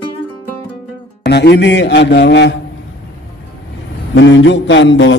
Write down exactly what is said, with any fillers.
Karena ini adalah menunjukkan bahwa